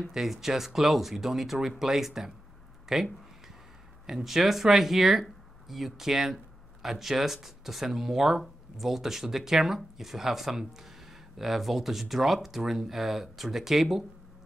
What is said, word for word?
they just close. You don't need to replace them, okay? And just right here, you can adjust to send more voltage to the camera if you have some uh, voltage drop during uh, through the cable.